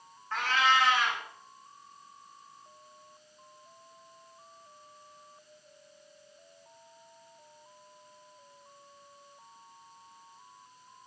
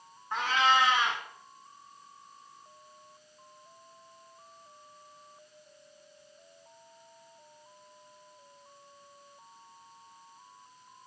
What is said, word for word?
(no speech)